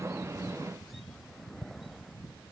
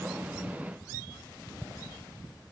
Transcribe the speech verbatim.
(no speech)